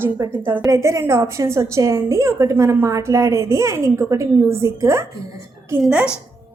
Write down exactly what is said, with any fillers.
Charging పెట్టిన తర్వాత అయితే రెండు ఆప్షన్స్ వచ్చాయండి. ఒకటి మనం మాట్లాడేది అండ్ ఇంకొకటి మ్యూజిక్. కింద